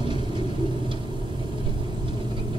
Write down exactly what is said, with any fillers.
(no speech)